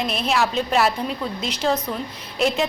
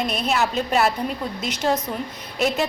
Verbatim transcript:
हे आपले प्राथमिक उद्दिष्ट असून येत्या